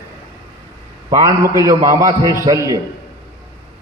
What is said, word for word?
पांडव के जो मामा थे शल्य,